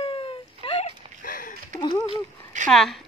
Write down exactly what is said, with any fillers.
ค่ะ